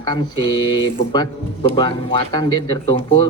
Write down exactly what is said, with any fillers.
kan si beban beban muatan dia tertumpul